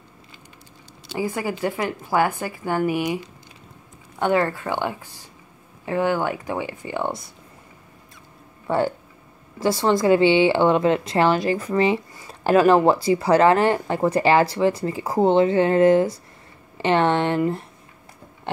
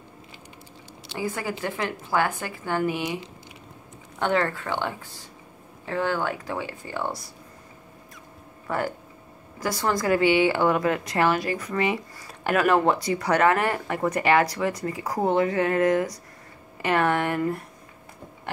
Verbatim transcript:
I guess like a different plastic than the other acrylics. I really like the way it feels. But this one's going to be a little bit challenging for me. I don't know what to put on it, like what to add to it to make it cooler than it is. And